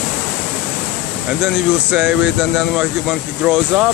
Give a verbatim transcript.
And then he will save it, and then when he, when he grows up,